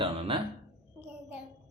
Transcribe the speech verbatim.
Né?